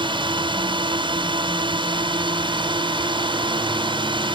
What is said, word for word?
(no speech)